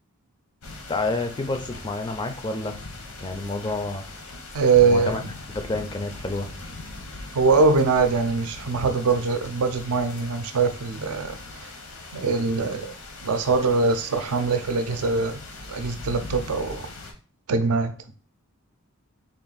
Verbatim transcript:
تع- في بادجت معينة معاك ولا يعني الموضوع آه، معتمد انت بتلاقي امكانيات حلوة؟ هو اوبن عادي يعني، مش محدد بادجت بادجت معين. انا مش عارف ال ال الاسعار الصراحه عامله ايه في الاجهزه، اجهزه اللابتوب او التجميعات.